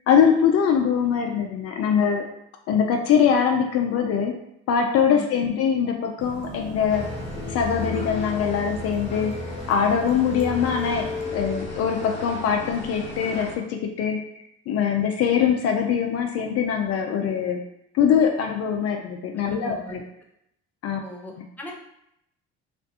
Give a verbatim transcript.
அது ஒரு புது அனுபவமா இருந்ததுங்க. நாங்க அந்த கச்சேரி ஆரம்பிக்கும்போது, பாட்டோட சேர்ந்து இந்த பக்கம் எங்க சகோதரிகள் நாங்க எல்லாரும் சேர்ந்து ஆடவும் முடியாம, ஆனா அ ஒரு பக்கம் பாட்டும் கேட்டு ரசிச்சுக்கிட்டு, ம இந்த சேரும் சகதியுமா சேர்ந்து நாங்க ஒரு புது அனுபவமா இருந்தது. நல்ல ஒரு அனுபவமா இருக்கு. ஆ. ஓ! ஆனா